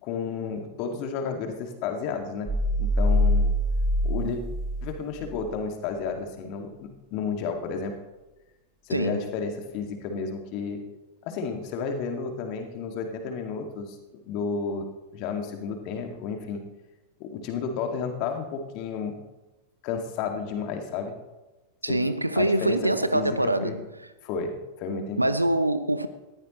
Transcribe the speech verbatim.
com todos os jogadores extasiados, né? Então, o Liverpool não chegou tão extasiado assim no, no Mundial, por exemplo. Você vê a diferença física mesmo que... Assim, você vai vendo também que nos oitenta minutos, do, já no segundo tempo, enfim, o time do Tottenham estava um pouquinho cansado demais, sabe? Sim, a diferença física foi, foi, foi muito importante. Mas o,